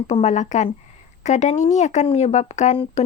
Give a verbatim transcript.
pembalakan. Keadaan ini akan menyebabkan